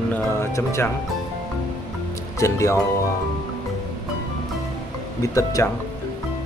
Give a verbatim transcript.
uh, chấm trắng, trần đèo uh, bít tất trắng.